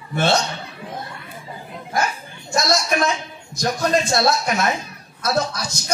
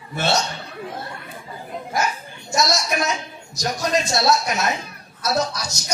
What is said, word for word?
चला चला कनाय आचका